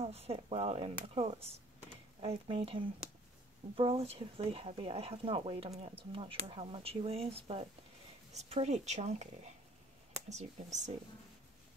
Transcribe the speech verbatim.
fit well in the clothes. I've made him relatively heavy. I have not weighed him yet, so I'm not sure how much he weighs, but he's pretty chunky, as you can see.